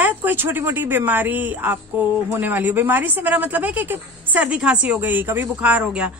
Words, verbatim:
कोई छोटी मोटी बीमारी आपको होने वाली हो, बीमारी से मेरा मतलब है कि, कि सर्दी खांसी हो गई, कभी बुखार हो गया,